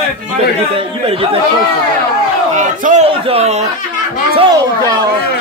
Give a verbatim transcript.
You better get that, you better get that closer, bro. I told y'all. Told y'all.